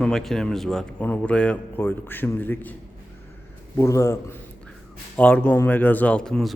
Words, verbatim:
makinemiz var. Onu buraya koyduk şimdilik. Burada argon ve gazaltımız